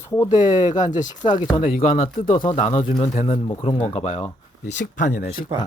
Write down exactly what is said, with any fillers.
소대가 이제 식사하기 전에 이거 하나 뜯어서 나눠주면 되는 뭐 그런 건가 봐요. 이 식판이네, 식판. 식판.